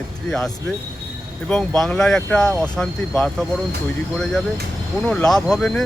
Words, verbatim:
নেত্রী আসবে এবং বাংলায় একটা অশান্তি বাতাবরণ তৈরি করে যাবে, কোনো লাভ হবে না।